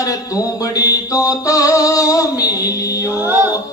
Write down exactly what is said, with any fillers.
તું બડી તો તો મિલિયો